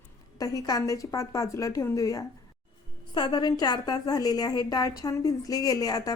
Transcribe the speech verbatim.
तर ही कांद्याची पात बाजूला ठेवून देऊया। साधारण चार तास झालेले आहेत। डाळ छान भिजली गेली। आता